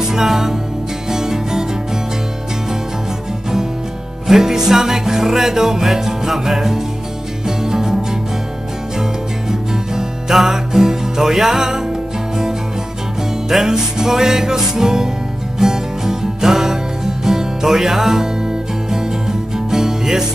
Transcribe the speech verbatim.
Wypisane kredo metr na metr. Tak, to ja, ten z twojego snu. Tak, to ja. Jest